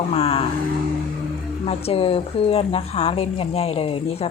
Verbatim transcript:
มามาเจอเพื่อนนะคะเล่นกันใหญ่เลยนี่ก็